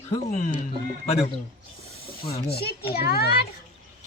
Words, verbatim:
Boom. Padu. Shit, yaar.